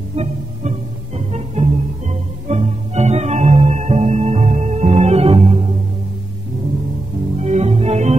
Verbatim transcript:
(no speech)